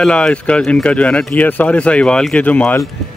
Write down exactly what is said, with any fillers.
पहला इसका इनका जो है ना ठीक है, सारे साहिवाल के जो माल